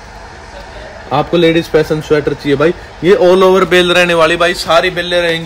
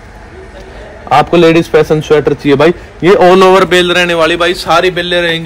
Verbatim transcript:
आपको ladies fashion sweater चाहिए भाई, ये ऑल ओवर बेल रहने वाली भाई, सारी बेलें रहेंगी।